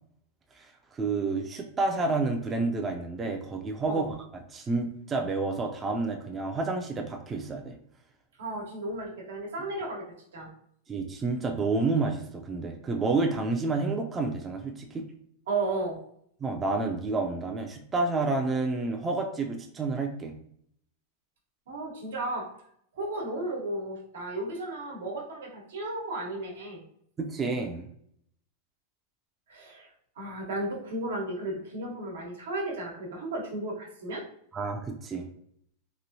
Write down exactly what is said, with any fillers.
그 슈타샤라는 브랜드가 있는데 거기 어, 허거버거가 진짜 매워서 다음날 그냥 화장실에 박혀 있어야 돼. 어, 진짜 너무 맛있겠다. 근데 싹 내려가겠다, 진짜. 이 진짜 너무 맛있어. 근데 그 먹을 당시만 행복하면 되잖아, 솔직히. 어, 어. 어, 나는 네가 온다면 슈타샤라는 허거집을 추천을 할게. 어, 진짜. 그거 너무 먹어보고 싶다. 여기서는 먹었던 게 다 찐한 거 아니네. 그치? 아, 난 또 궁금한 게 그래도 기념품을 많이 사와야 되잖아. 그래도 한 번 중국을 갔으면? 아, 그치.